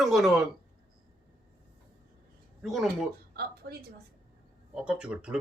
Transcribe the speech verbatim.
거는 이거는 뭐 아 버리지 마세요. 아깝지 그래.